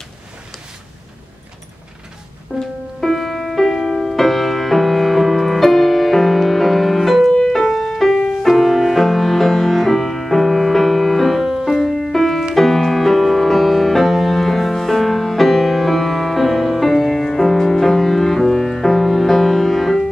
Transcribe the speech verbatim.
(no speech)